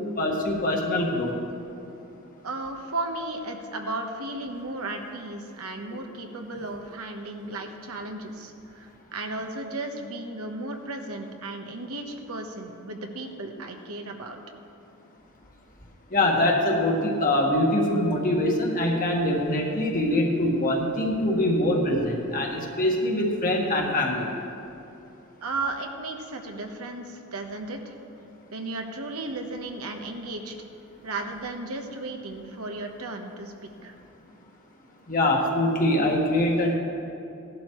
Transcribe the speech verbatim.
pursue personal growth? Uh, for me, it's about feeling more at peace and more capable of handling life challenges, and also just being a more present and engaged person with the people I care about. Yeah, that's a moti- uh, beautiful motivation. I can definitely relate to wanting to be more present, and especially with friends and family. Uh, it makes such a difference, doesn't it? When you are truly listening and engaged rather than just waiting for your turn to speak. Yeah, absolutely. I create a